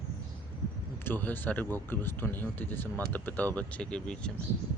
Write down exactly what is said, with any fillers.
जो है शारीरिक भोग की वस्तु नहीं होती, जैसे माता पिता और बच्चे के बीच में।